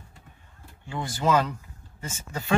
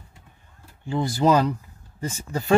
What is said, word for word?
lose one. This the first